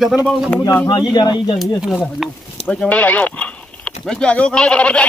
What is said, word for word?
हाँ ये जा रहा है, ये जा रही है भाई, कैमरा आ गया, मैं आ गया,